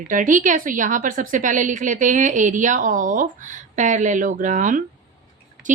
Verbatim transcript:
ठीक है, सो यहाँ पर सबसे पहले लिख लेते हैं एरिया ऑफ पैरेललोग्राम।